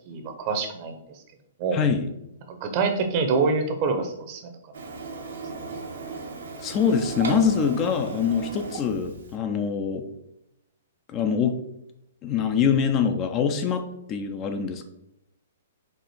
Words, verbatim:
キーは詳しくないんですけども、はい。なんか具体的にどういうところがすごいおすすめとかってあるんですか？そうですね。まずが、あの、一つ、あの、あの、おな有名なのが、青島っていうのがあるんです